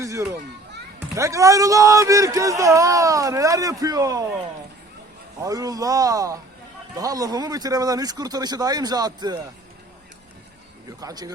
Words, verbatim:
diyorum. Tekrar Hayrullah bir kez daha neler yapıyor. Hayrullah daha lafımı bitiremeden üç kurtarışı daha imza attı. Gökhan çevir.